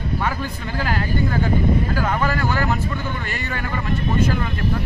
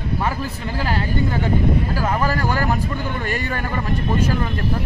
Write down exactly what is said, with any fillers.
మార్కులు ఇస్తున్నాం. ఎందుకంటే యాక్టింగ్ తగ్గట్టు అంటే రావాలనే ఎవరైనా మనస్ఫూర్తిగా కూడా ఏ హీరో అయినా కూడా మంచి పొజిషన్లో అని చెప్తారు.